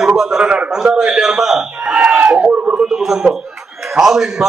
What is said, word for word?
ரூபாய் தரனாரு தந்தாரா இல்லையாருமா ஒவ்வொரு குடும்பத்துக்கும் சொந்தம் ஆமீன்.